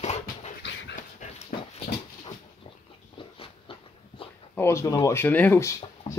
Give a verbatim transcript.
I was going to watch the news.